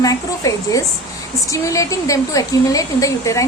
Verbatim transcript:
macrophages, stimulating them to accumulate in the uterine